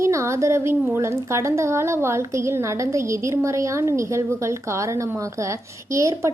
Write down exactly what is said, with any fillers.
ஆதரவின் மூலம் கடந்த கால வாழ்க்கையில் நடந்த எதிர்மறையான நிகழ்வுகள் காரணமாக ஏற்பட்ட